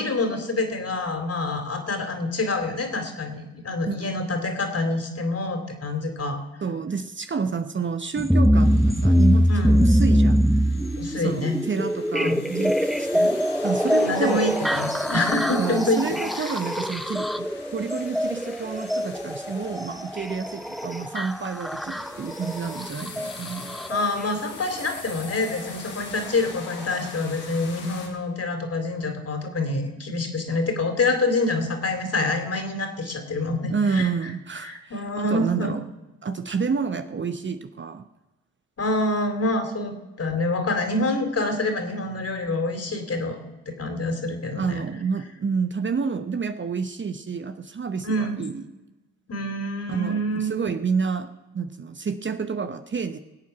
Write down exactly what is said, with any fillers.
見るものすべてが、まあ、あたら、あの、違うよね。確かに。あの、家の建て方にしてもって感じか。そう。で、しかもさ、その宗教観とかさ、日本って結構薄いじゃん。薄いね。寺とか。あ、それでもいい。それが多分、なんかその、ゴリゴリのキリスト教の人たちからしても、まあ、受け入れやすいっていうか、まあ、参拝はできるっていう感じなんじゃないかな。ああ、まあ参拝しなくてもね、別にそこに立ち入ることに対しては別に日本のお寺とか神社とかは特に厳しくしてない。てか、お寺と神社の境目さえ曖昧になってきちゃってるもんね。うん。あとはなんだろう。あと食べ物がやっぱ美味しいとか。ああ、まあそうだね。わかんない。日本からすれば日本の料理は美味しいけどって感じはするけどあの、ね。まうん、食べ物でもやっぱ美味しいし、あとサービスがいい。うーあの、すん。ごいみんな、なんつうの、接客とかが丁寧